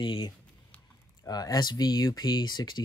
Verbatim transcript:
the uh, S V U P sixty